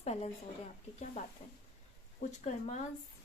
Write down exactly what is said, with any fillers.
Balance हो रहे हैं आपके, क्या बात है। कुछ कर्मास